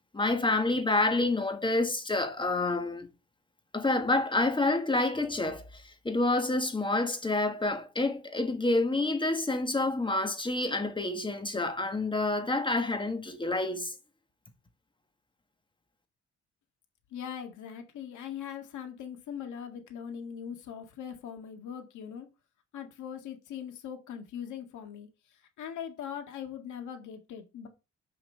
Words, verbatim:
My family barely noticed, um, fe- but I felt like a chef. It was a small step. uh, It it gave me the sense of mastery and patience, uh, and uh, that I hadn't realized. Yeah, exactly. I have something similar with learning new software for my work, you know. At first, it seemed so confusing for me, and I thought I would never get it.